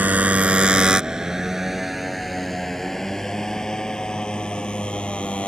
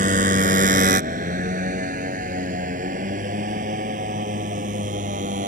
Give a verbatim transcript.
(no speech)